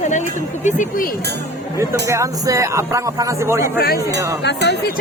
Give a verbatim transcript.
Sanang itong kubisi kui. Itong kay anse aprang aprangan si Boy. La